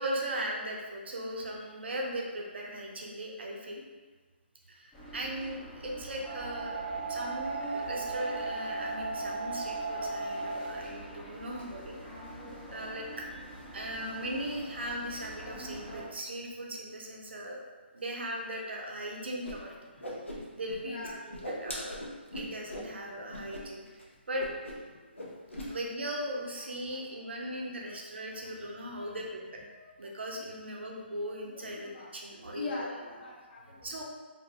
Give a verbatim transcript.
Also have that food. So somewhere they prepare hygienically, I feel. And it's like uh, some restaurant. Uh, I mean, some street foods. I know. I don't know about it. Uh, like uh, many have this habit of saying that street foods in the sense uh, they have that uh, hygiene thought. They'll be saying that uh, it doesn't have a hygiene. But when you see even in the restaurants, you don't know how they prepare because you never go inside the kitchen or you. Yeah. So